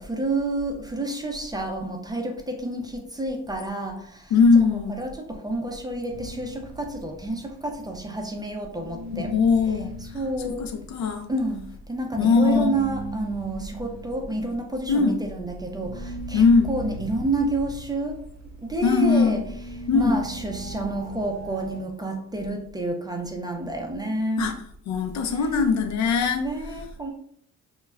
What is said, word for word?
フル、フル出社はもう体力的にきついから、うん、じゃあもうこれはちょっと本腰を入れて就職活動転職活動し始めようと思って、おそうそっかそっか、うん、でなんかねいろいろなあの仕事いろんなポジション見てるんだけど、うん、結構ねいろんな業種で、うん、まあ出社の方向に向かってるっていう感じなんだよね。あ、ほんとそうなんだね。ね